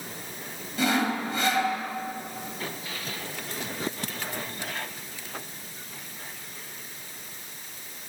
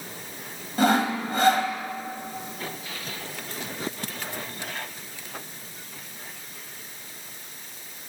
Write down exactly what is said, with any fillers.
(no speech)